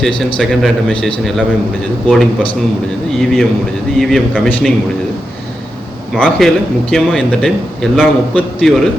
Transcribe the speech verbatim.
Station second randomisation எல்லாமே முடிஞ்சது, polling personal முடிஞ்சது, இவிஎம் முடிஞ்சது, இவிஎம் கமிஷனிங் முடிஞ்சது. மாஹேல முக்கியமாக இந்த டைம் எல்லா முப்பத்தி ஒரு